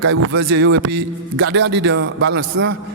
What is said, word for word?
Quand vous faisiez et puis gardez en dedans balance